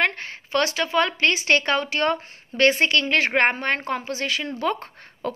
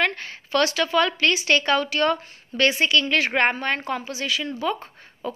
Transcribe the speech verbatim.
First of all, please take out your basic English grammar and composition book.